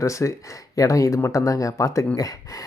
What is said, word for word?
Dress, இடம் இது மட்டும்தாங்க பார்த்துக்குங்க.